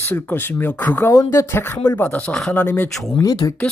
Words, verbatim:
것이며 그 가운데 택함을 받아서 하나님의 종이 됐겠습니까?